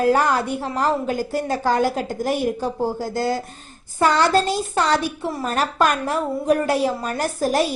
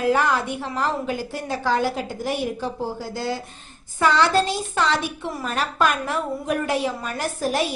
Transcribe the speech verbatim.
எல்லாம் அதிகமாக உங்களுக்கு இந்த காலகட்டத்தில் இருக்க போகுது. சாதனை சாதிக்கும் மனப்பான்மை உங்களுடைய மனசுல